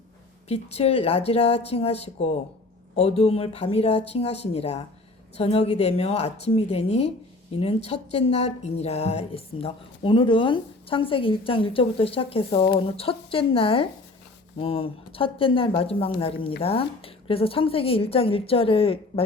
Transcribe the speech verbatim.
빛을 낮이라 칭하시고 어두움을 밤이라 칭하시니라. 저녁이 되며 아침이 되니 이는 첫째 날이니라 했습니다. 오늘은 창세기 일 장 일 절부터 시작해서 오늘 첫째 날, 어, 첫째 날 마지막 날입니다. 그래서 창세기 일 장 일 절을